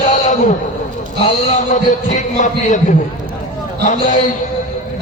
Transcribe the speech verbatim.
আল্লাহ আমাদের ঠিক মাপিয়ে দেবে। আমরা এই